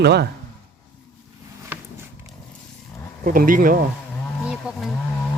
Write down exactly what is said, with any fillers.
หรือว่าพวกตำดิ้งหรือว่านี่พวกนึง